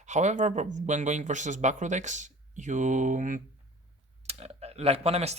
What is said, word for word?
However, when going versus Bakro decks, you, like one M S